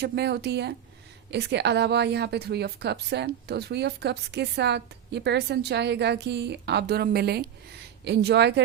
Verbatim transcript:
में होती है। इसके अलावा यहाँ पे थ्री ऑफ कप्स है, तो थ्री ऑफ कप्स के साथ ये पर्सन चाहेगा कि आप दोनों मिलें, एंजॉय करें।